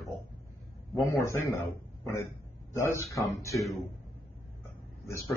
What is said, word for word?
One more thing, though, when it does come to this